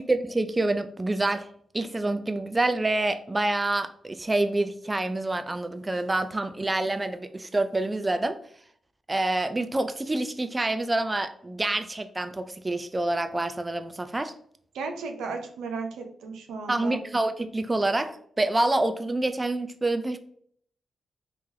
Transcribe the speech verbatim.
çekiyor böyle güzel. İlk sezon gibi güzel ve bayağı şey bir hikayemiz var anladığım kadarıyla. Daha tam ilerlemedi. Bir üç dört bölüm izledim. Ee, bir toksik ilişki hikayemiz var ama gerçekten toksik ilişki olarak var sanırım bu sefer. Gerçekten açıp merak ettim şu anda. Tam bir kaotiklik olarak. Ve valla oturdum geçen gün üç bölüm peş